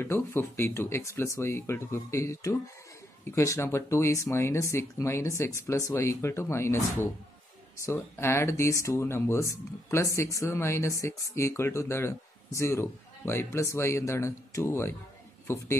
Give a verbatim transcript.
to fifty-two. X plus y equal to fifty-two. Equation number two is minus x, minus x plus y equal to minus four. So add these two numbers. Plus six minus six equal to the zero. Y plus y and then two y. fifty